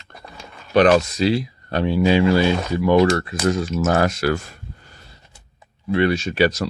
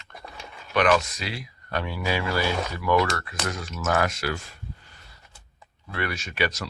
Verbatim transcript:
but I'll see. I mean, namely the motor, because this is massive. Really should get something